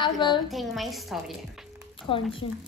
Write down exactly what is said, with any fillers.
Tem uma história. Conte.